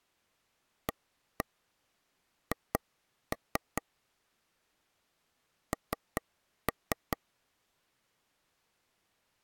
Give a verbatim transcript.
(no speech)